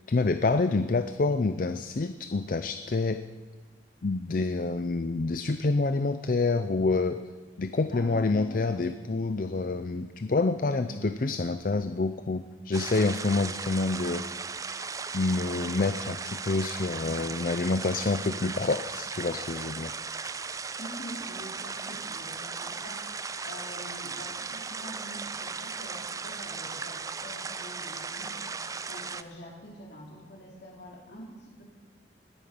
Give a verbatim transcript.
Tu m'avais parlé d'une plateforme ou d'un site où tu achetais des, euh, des suppléments alimentaires ou euh, des compléments alimentaires, des poudres. Euh, tu pourrais m'en parler un petit peu plus, ça m'intéresse beaucoup. J'essaye en ce moment justement de me mettre un petit peu sur euh, une alimentation un peu plus propre, si tu vois ce que je veux dire. Mhm. Oui, tout à fait, je vois ça. Euh, bah, effectivement, nous, c'est vrai que c'est assez euh, facile à trouver aussi. Donc, euh, j'ai appris que j'avais un taux de cholestérol un petit peu